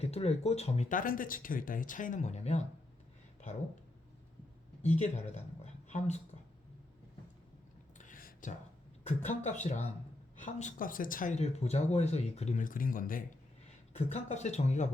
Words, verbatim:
이렇게 뚫려 있고 점이 다른 데 찍혀 있다의 차이는 뭐냐면 바로 이게 다르다는 거야. 함수값. 자, 극한값이랑 함수값의 차이를 보자고 해서 이 그림을 그린 건데 극한값의 정의가